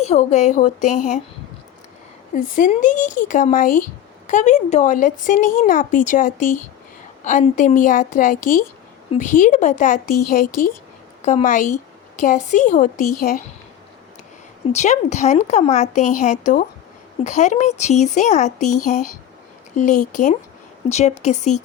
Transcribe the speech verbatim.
हो गए होते हैं। ज़िंदगी की कमाई कभी दौलत से नहीं नापी जाती। अंतिम यात्रा की भीड़ बताती है कि कमाई कैसी होती है। जब धन कमाते हैं तो घर में चीज़ें आती हैं, लेकिन जब किसी